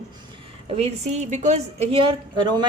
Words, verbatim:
We'll see, because here romance